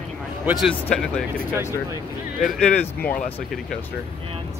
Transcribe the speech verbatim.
which is technically a kiddie coaster. It, it is more or less a kiddie coaster. And